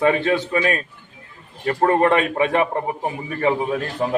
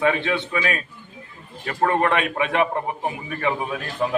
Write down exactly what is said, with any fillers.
సరి చేసుకొని ఎప్పుడు కూడా ఈ ప్రజాప్రభుత్వం ముందుకు వెళ్తుందని